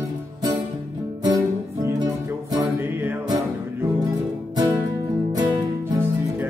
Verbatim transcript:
Ouvindo o que eu falei, ela me olhou e disse que